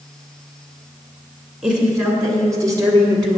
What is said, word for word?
If he felt that he was disturbing him too